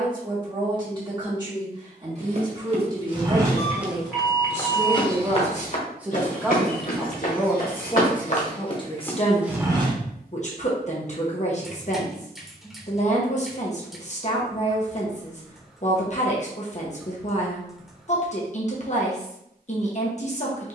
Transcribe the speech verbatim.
were brought into the country, and these proved to be a regular plague, destroying the rice, so that the government passed a law that slaves were brought to exterminate, which put them to a great expense. The land was fenced with stout rail fences, while the paddocks were fenced with wire. Popped it into place in the empty socket